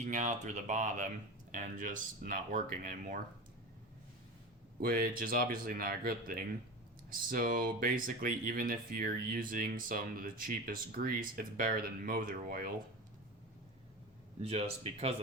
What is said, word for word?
out through the bottom and just not working anymore, which is obviously not a good thing. So basically, even if you're using some of the cheapest grease, it's better than motor oil, just because of